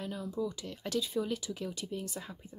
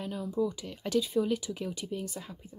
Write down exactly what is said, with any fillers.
I know and brought it. I did feel a little guilty being so happy that